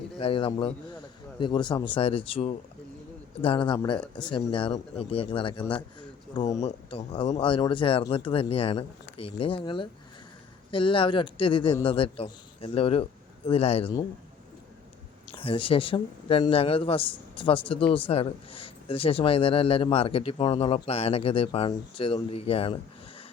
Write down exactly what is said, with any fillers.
കാര്യങ്ങൾ നമ്മൾ ഇതിനെക്കുറിച്ച് സംസാരിച്ചു. ഇതാണ് നമ്മുടെ സെമിനാറും മീറ്റിങ്ങൊക്കെ നടക്കുന്ന റൂം കേട്ടോ. അതും അതിനോട് ചേർന്നിട്ട് തന്നെയാണ്. പിന്നെ ഞങ്ങൾ എല്ലാവരും ഒറ്റ ഇതിൽ നിന്നത് കേട്ടോ, എല്ലാം ഒരു ഇതിലായിരുന്നു. അതിനുശേഷം രണ്ട് ഞങ്ങളിത് ഫസ്റ്റ് ഫസ്റ്റ് ദിവസമാണ്. അതിനുശേഷം വൈകുന്നേരം എല്ലാവരും മാർക്കറ്റിൽ പോകണം എന്നുള്ള പ്ലാനൊക്കെ ഇത് പ്ലാൻ ചെയ്തുകൊണ്ടിരിക്കുകയാണ്.